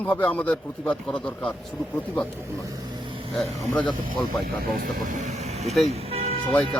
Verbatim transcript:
ভাবে আমাদের প্রতিবাদ করা দরকার, শুধু প্রতিবাদ করতে নয়, হ্যাঁ আমরা যাতে ফল পাই তার ব্যবস্থা করবো, এটাই সবাইকে